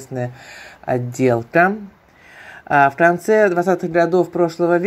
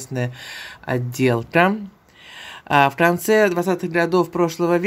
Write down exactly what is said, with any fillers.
отделка. В конце двадцатых годов прошлого века